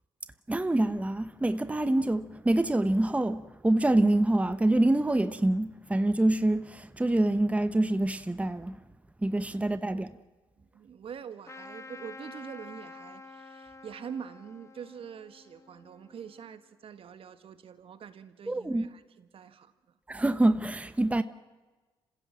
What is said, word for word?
当然啦，每个八零九，每个九零后，我不知道零零后啊，感觉零零后也听，反正就是周杰伦应该就是一个时代了，一个时代的代表。我也我还对我对周杰伦也还也还蛮就是喜欢的。我们可以下一次再聊一聊周杰伦，我感觉你对音乐还挺在行的。一般